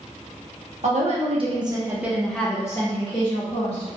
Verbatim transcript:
Although Emily Dickinson had been in the habit of sending occasional poems to